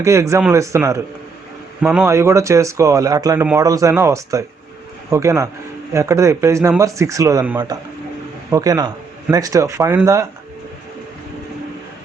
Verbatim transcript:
ఎగ్జామ్లు ఇస్తున్నారు, మనం అవి కూడా చేసుకోవాలి. అట్లాంటి మోడల్స్ అయినా వస్తాయి. ఓకేనా, ఎక్కడిది పేజ్ నెంబర్ సిక్స్లోదనమాట. ఓకేనా, నెక్స్ట్ ఫైండ్ ద